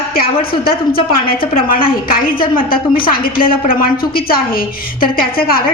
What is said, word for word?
त्यावर सुद्धा तुमचं पाण्याचं प्रमाण आहे. काही जर म्हणता तुम्ही सांगितलेलं प्रमाण चुकीचं आहे, तर त्याचं कारण